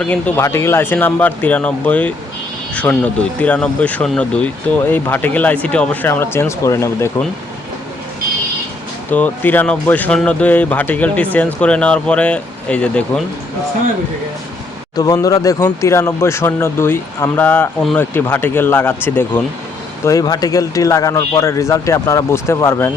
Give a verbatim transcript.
কিন্তু ভার্টিক্যাল আইসি নাম্বার তিরানব্বই শূন্য দুই তিরানব্বই শূন্য দুই। তো এই ভার্টিক্যাল আইসিটি অবশ্যই আমরা চেঞ্জ করে নেব। দেখুন, তো তিরানব্বই শূন্য দুই এই ভার্টিক্যালটি চেঞ্জ করে নেওয়ার পরে এই যে দেখুন, তো বন্ধুরা দেখুন তিরানব্বই শূন্য দুই আমরা অন্য একটি ভার্টিক্যাল লাগাচ্ছি। দেখুন, তো এই ভার্টিক্যালটি লাগানোর পরে রেজাল্টটি আপনারা বুঝতে পারবেন।